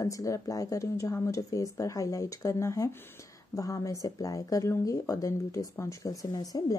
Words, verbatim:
concealer apply कर रही हूँ, जहाँ मुझे फेस पर हाईलाइट करना है वहाँ मैं इसे अप्लाई कर लूँगी और देन ब्यूटी स्पॉन्ज से मैं इसे